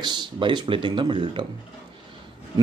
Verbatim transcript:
x by splitting the middle term.